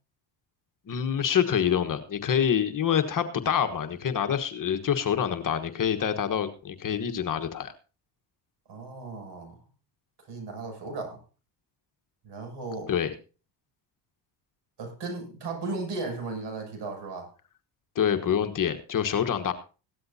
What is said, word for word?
嗯，是可以移动的，你可以，因为它不大嘛，你可以拿在手，就手掌那么大，你可以带它到，你可以一直拿着它呀。哦，可以拿到手掌，然后对呃，跟它不用电是吗？你刚才提到是吧？对，不用点，就手掌大。